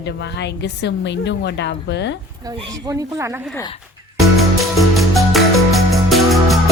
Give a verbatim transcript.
Demahay गोसोमैनो दङ दाबो। बिब'निखौ लाना होदो।